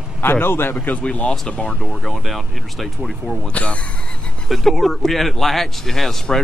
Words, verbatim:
I know that because we lost a barn door going down Interstate twenty-four one time. The door, we had it latched. It had a spreader